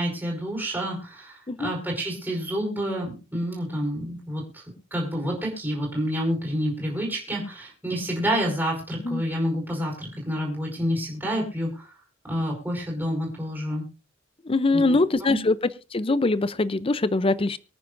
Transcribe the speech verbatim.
Принятие душа, Мгм. а, почистить зубы, ну, там, вот, как бы вот такие вот у меня утренние привычки. Не всегда я Мгм. завтракаю, я могу позавтракать на работе, не всегда я пью, а, кофе дома тоже. Мгм. Вот, Ну, ты знаешь, ну э, почистить зубы либо сходить в душ- это уже отличный